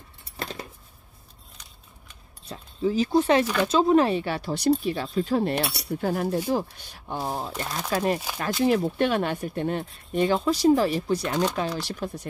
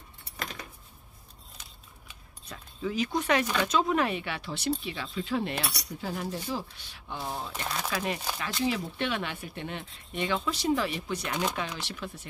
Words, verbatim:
자, 이 입구 사이즈가 좁은 아이가 더 심기가 불편해요. 불편한데도 어, 약간의 나중에 목대가 나왔을 때는 얘가 훨씬 더 예쁘지 않을까요 싶어서 제가